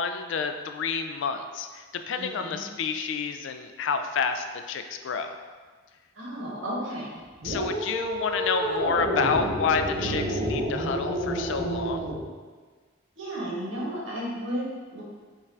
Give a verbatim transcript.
one to three months, depending on the Mm-hmm. species and how fast the chicks grow. Oh, okay. So, would you want to know more about why the chicks need to huddle for so long? Yeah, you know, I would